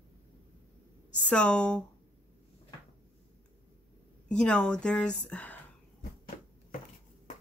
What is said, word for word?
So, you know, there's,